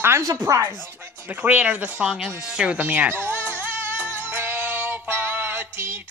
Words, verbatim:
I'm surprised the creator of the song hasn't sued them yet.